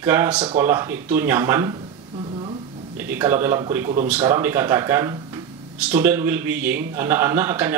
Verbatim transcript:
Jika sekolah itu nyaman, uh-huh. jadi kalau dalam kurikulum sekarang dikatakan student well-being, anak-anak akan